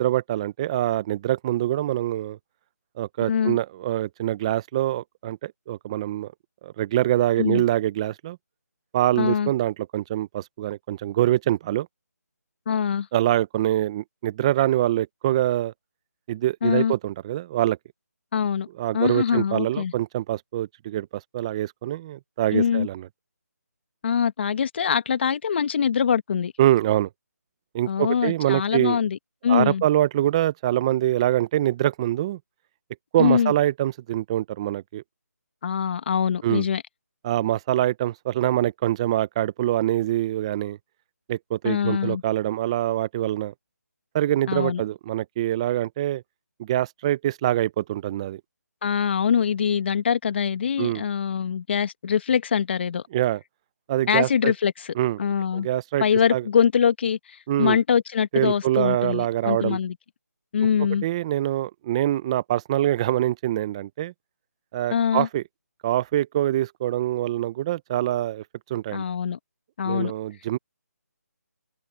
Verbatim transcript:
నిద్ర పట్టాలంటే ఆహ్, నిద్రకు ముందు గూడా మనము ఒక హ్మ్. చిన్న ఆహ్, చిన్న గ్లాస్‌లో అంటే ఒక మనం రెగ్యులర్‌గా తాగే హ్మ్. నీళ్ళు తాగే గ్లాస్‌లో పాలు ఆ! తీసుకొని దాంట్లో కొంచెం పసుపు గాని, కొంచెం గోరువెచ్చని పాలు ఆ! అలాగ కొన్ని నిద్ర రాని వాళ్ళు ఎక్కువగా ఇది హ్మ్. ఇదైపోతూ ఉంటారు గదా! వాళ్ళకి. అవును. ఆ ఆహాహా! గోరువెచ్చని పాలల్లో ఓకే. కొంచెం పసుపు, చిటికెడు పసుపు అలాగేసుకొని హ్మ్. తాగేసేయాలన్నట్టు. ఆ! తాగేస్తే అట్లా తాగితే మంచి నిద్ర పడుతుంది. హ్మ్. అవును. ఇంకొకటి ఓహ్! చాలా మనకి బావుంది. హ్మ్. ఆహారపు అలవాట్లు గూడా చాలామంది ఎలాగంటే నిద్రకు ముందు ఎక్కువ హ్మ్. మసాలా ఐటెమ్స్ తింటూ ఉంటారు మనకి. ఆ! అవును. హ్మ్. నిజమే. ఆ మసాలా ఐటెమ్స్ వలన మనకి కొంచెం ఆ కడుపులో అనీజీ గాని, లేకపోతే ఈ గొంతులో ఆ! కాలడం అలా వాటి వలన సరిగ్గా నిద్ర అవును. పట్టదు. మనకి ఎలాగంటే గ్యాస్ట్రైటిస్ లాగా అయిపోతుంటుందది. ఆ! అవును. ఇది ఇదంటారు కదా! ఇది హ్మ్. ఆహ్, గ్యాస్ రిఫ్లెక్స్ అంటారేదో. యాహ్! అది యాసిడ్ గ్యాస్ట్రై రిఫ్లెక్స్. హ్మ్. ఆ! పై గ్యాస్ట్రైటిస్ వరకు లాగా గొంతులోకి హ్మ్. మంట వచ్చినట్టుగా వస్తూ ఉంటుంది తేన్పులాలాగా రావడం. కొంతమందికి. హ్మ్. ఇంకొకటి నేను, నేను నా పర్సనల్‌గా గమనించిందేంటంటే ఆహ్, ఆ! కాఫీ. కాఫీ ఎక్కువగా తీసుకోవడం వలన గూడా చాలా ఎఫెక్ట్స్ ఉంటాయండి. అవును. నేను అవును. జిమ్